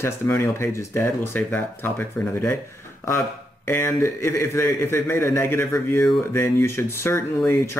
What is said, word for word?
testimonial page is dead. We'll save that topic for another day. Uh, and if, if, they, if they've made a negative review, then you should certainly try